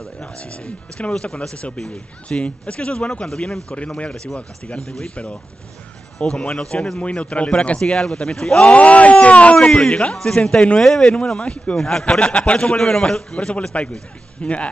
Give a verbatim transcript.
No, sí, sí. Es que no me gusta cuando haces O B, güey. Sí. Es que eso es bueno cuando vienen corriendo muy agresivo a castigarte, güey, pero... O, como en opciones o, muy neutrales, o para no. castigar algo también. Sí. ¡Ay, qué naco! ¿Pero llega? sesenta y nueve, número mágico. Ah, por eso, por eso fue el, por, por eso fue el Spike, güey.